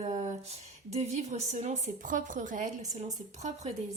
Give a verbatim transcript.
euh, de vivre selon ses propres règles, selon ses propres désirs.